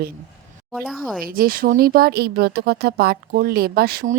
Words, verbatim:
বলা হয় যে শনিবার এই ব্রতকথা পাঠ করলে বা শুনলে